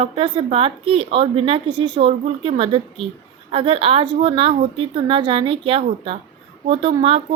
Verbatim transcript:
Doctor से बात की और बिना किसी शोरगुल के मदद की। अगर आज वो ना होती तो ना जाने क्या होता। वो तो माँ को